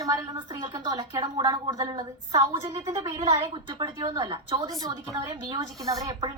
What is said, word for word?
ിൽ നിന്ന് സ്ത്രീകൾക്ക് എന്തോ ഒലക്കയുടെ മൂടാണ് കൂടുതലുള്ളത്. സൗജന്യത്തിന്റെ പേരിൽ ആരെയും കുറ്റപ്പെടുത്തിയൊന്നുമല്ല. ചോദ്യം ചോദിക്കുന്നവരെയും വിയോജിക്കുന്നവരെയും എപ്പോഴും